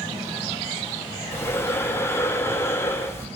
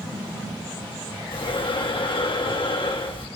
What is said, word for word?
(no speech)